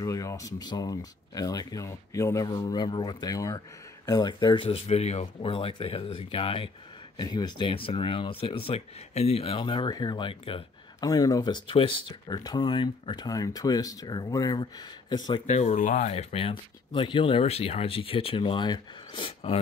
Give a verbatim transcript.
really awesome songs, and like, you know, you'll never remember what they are. And like, there's this video where like they had this guy and he was dancing around. It was like, and you, I'll never hear like, uh, I don't even know if it's Twist or Time or Time Twist or whatever. It's like they were live, man. Like, you'll never see Haji Kitchen live on